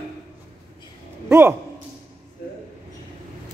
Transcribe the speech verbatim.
Bro.